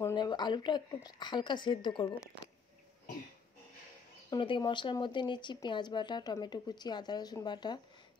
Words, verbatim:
আলুটা একটু হালকা সেদ্ধ করব। অন্যদিকে মশলার মধ্যে নিচ্ছি পেঁয়াজ বাটা, টমেটো কুচি, আদা রসুন বাটা,